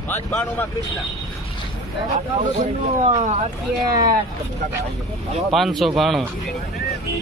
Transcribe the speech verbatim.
પાંચ બાણું માં કૃષ્ણ પાંચસો બાણું